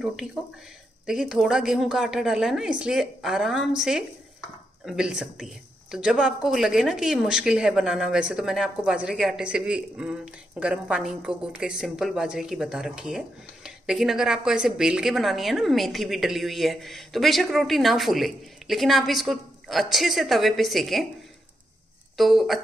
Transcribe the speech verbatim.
रोटी को। देखिए थोड़ा गेहूं का आटा डाला है ना, इसलिए आराम से बिल सकती है। तो जब आपको लगे ना कि ये मुश्किल है बनाना, वैसे तो मैंने आपको बाजरे के आटे से भी गर्म पानी को गूंथ के सिंपल बाजरे की बता रखी है, लेकिन अगर आपको ऐसे बेल के बनानी है ना, मेथी भी डली हुई है, तो बेशक रोटी ना फूले, लेकिन आप इसको अच्छे से तवे पे सेकें तो